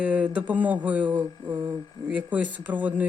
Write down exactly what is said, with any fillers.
допомогою якоїсь супроводної